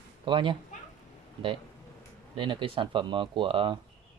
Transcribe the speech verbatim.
các bác nhé. Đấy, đây là cái sản phẩm của